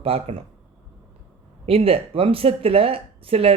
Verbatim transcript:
பார்க்கணும். இந்த வம்சத்தில் சில